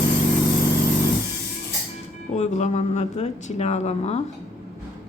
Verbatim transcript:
Bu uygulamanın adı Cilalama.